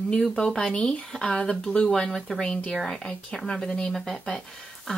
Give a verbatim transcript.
new Bo Bunny, uh, the blue one with the reindeer. I, I can't remember the name of it, but